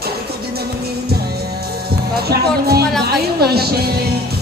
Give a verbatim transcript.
Bago porto pa lang kayo,